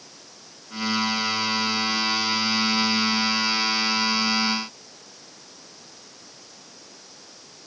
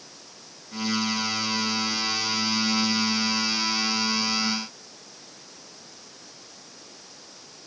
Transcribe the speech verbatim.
(no speech)